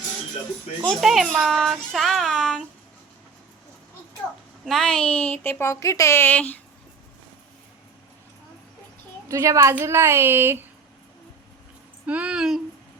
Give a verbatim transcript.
कुठे आहे मग सांग. नाही ते पॉकेट आहे तुझ्या बाजूला आहे. हम्म